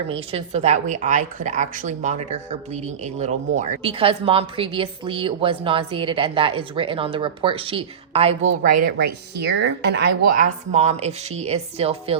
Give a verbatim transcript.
information so that way I could actually monitor her bleeding a little more. Because mom previously was nauseated and that is written on the report sheet, I will write it right here and I will ask mom if she is still feeling